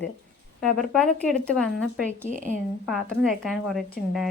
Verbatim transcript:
Rubber പാലൊക്കെ എടുത്ത് വന്നപ്പോഴേക്ക് പാത്രം തേക്കാൻ കുറച്ചുണ്ടായിരുന്നു.